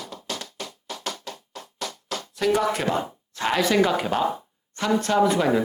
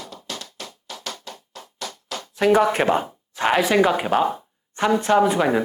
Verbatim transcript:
생각해봐. 잘 생각해봐. 삼 차 함수가 있는데